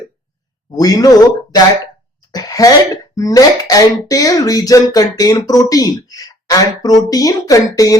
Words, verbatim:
We know that head, neck and tail region contain protein, and protein contains